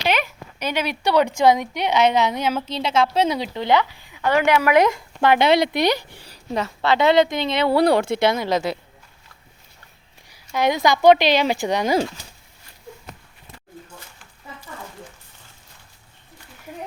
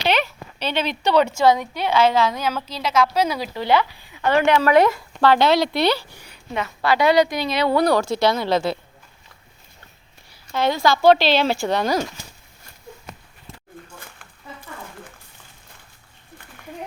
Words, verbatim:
പൊടിച്ചിട്ട് ഇതിൻ്റെ വിത്ത് പൊടിച്ച് വന്നിട്ട് ആയതാണ്. നമുക്ക് ഇതിൻ്റെ കപ്പയൊന്നും കിട്ടില്ല. അതുകൊണ്ട് നമ്മൾ പടവലത്തിന് എന്താ പടവലത്തിന് ഇങ്ങനെ ഊന്ന് കൊടുത്തിട്ടാണുള്ളത്. അതായത് സപ്പോർട്ട് ചെയ്യാൻ വെച്ചതാണ്.